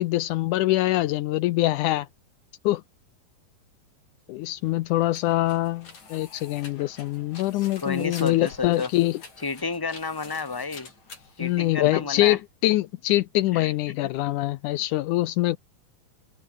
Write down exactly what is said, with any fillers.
दिसंबर भी आया, जनवरी भी आया, तो इसमें थोड़ा सा एक सेकेंड, दिसंबर में तो नहीं लगता कि चीटिंग करना मना है भाई। चीटिंग नहीं भाई, चीटिंग चीटिंग भाई नहीं कर रहा मैं, उसमें